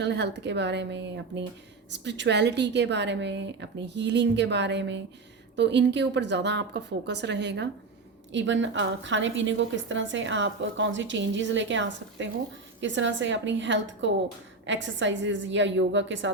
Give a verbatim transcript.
Health के बारे में, अपनी स्पिरिचुअलिटी के बारे में, अपनी हीलिंग के बारे में, तो इनके ऊपर ज़्यादा आपका फोकस रहेगा। इवन खाने पीने को किस तरह से आप कौन सी चेंजेस लेके आ सकते हो, किस तरह से अपनी हेल्थ को एक्सरसाइजेज या योगा के साथ